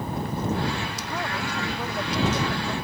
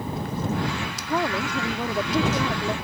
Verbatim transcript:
Comment